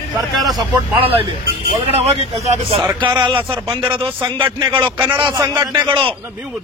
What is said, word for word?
ಸರ್ಕಾರ ಸಪೋರ್ಟ್ ಮಾಡಲ್ಲ. ಇಲ್ಲಿ ಒಳಗಡೆ ಹೋಗಿ ಕೆಲಸ ಆಗುತ್ತೆ. ಸರ್ಕಾರ ಅಲ್ಲ ಸರ್ ಬಂದಿರೋದು, ಸಂಘಟನೆಗಳು, ಕನ್ನಡ ಸಂಘಟನೆಗಳು. ನೀವು